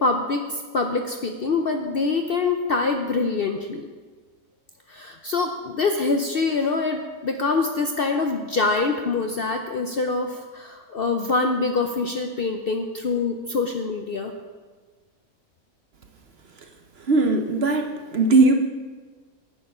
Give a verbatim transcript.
public public speaking, but they can type brilliantly. So this history, you know, it becomes this kind of giant mosaic instead of uh, one big official painting through social media. Hmm, but do you